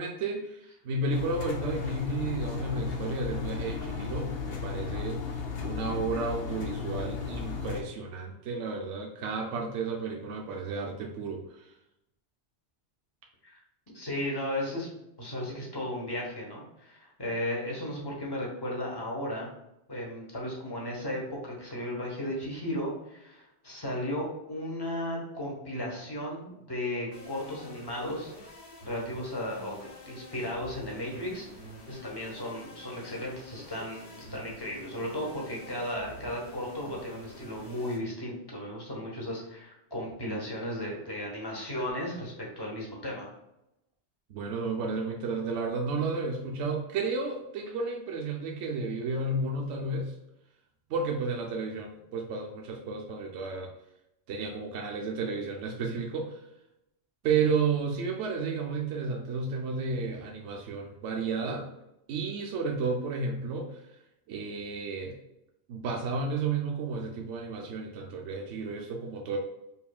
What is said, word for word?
Mi película favorita de Ghibli, digamos, en la historia es el viaje de Chihiro. Me parece una obra audiovisual impresionante, la verdad. Cada parte de esa película me parece arte puro. Sí, no, es, es, o sea, sí que es todo un viaje, ¿no? Eh, eso no sé por qué me recuerda ahora, em, tal vez como en esa época que salió el viaje de Chihiro, salió una compilación de cortos animados relativos a, o inspirados en The Matrix. Pues también son, son excelentes, están, están increíbles, sobre todo porque cada, cada corto va a tener un estilo muy distinto. Me gustan mucho esas compilaciones de, de animaciones respecto al mismo tema. Bueno, no me parece muy interesante. La verdad no lo había escuchado. Creo, tengo la impresión de que debí oír alguno tal vez. Porque pues en la televisión pues pasan muchas cosas cuando yo todavía tenía como canales de televisión en específico. Pero sí me parece, digamos, interesante esos temas de animación variada. Y sobre todo, por ejemplo, eh, basado en eso mismo como ese tipo de animación y tanto el viaje de Chihiro y esto como todo